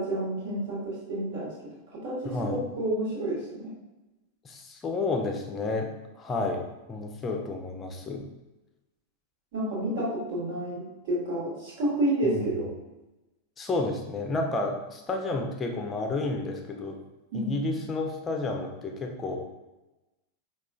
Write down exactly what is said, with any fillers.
じゃも検索してみたんですけど、形すはい。ごく面白いですね。そうですね。はい。面白いと思います。なんか見たことないっていうか、四角いんですけど。うん。そうですね。なんか、スタジアムって結構丸いんですけど、イギうん。リスのスタジアムって結構